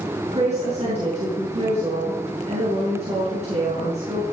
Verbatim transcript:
Grace assented to the proposal, and the woman told the tale on the stove